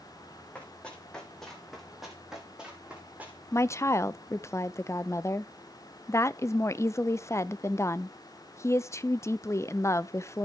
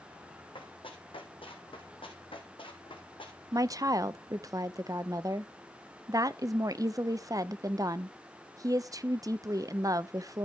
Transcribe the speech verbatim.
"My child," replied the godmother, "that is more easily said than done. He is too deeply in love with Florina."